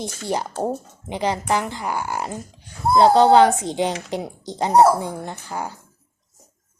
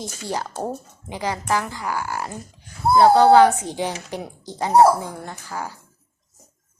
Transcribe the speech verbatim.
สีเขียวในการตั้งฐานแล้วก็วางสีแดงเป็นอีกอันดับหนึ่งนะคะ